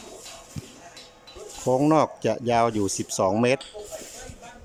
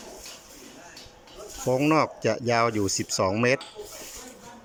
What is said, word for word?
โค้งนอกจะยาวอยู่สิบสองเมตร